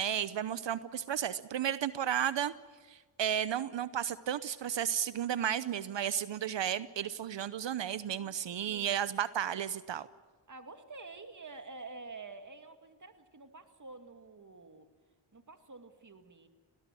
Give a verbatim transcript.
vai mostrar um pouco esse processo. A primeira temporada é, não, não passa tanto esse processo, a segunda é mais mesmo. Aí a segunda já é ele forjando os anéis mesmo, assim, e as batalhas e tal. Ah, gostei. É, é, é uma coisa interessante que não passou no, não passou no filme.